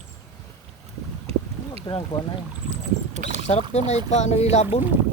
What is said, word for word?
Pinang kuha na eh. Sarap yun ay paano ilabon.